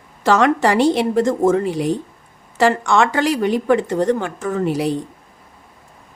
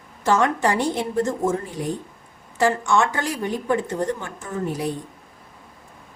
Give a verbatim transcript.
தான் தனி என்பது ஒரு நிலை, தன் ஆற்றலை வெளிப்படுத்துவது மற்றொரு நிலை.